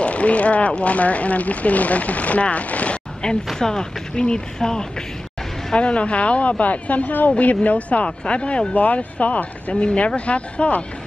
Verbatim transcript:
We are at Walmart and I'm just getting a bunch of snacks and socks. We need socks. I don't know how, but somehow we have no socks. I buy a lot of socks and we never have socks.